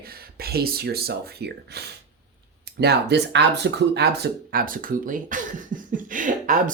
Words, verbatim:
pace yourself here. Now, this absolutely, absolutely, absolutely,